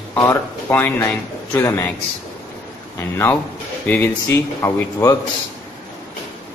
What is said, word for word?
or zero point nine to the max. And now we will see how it works.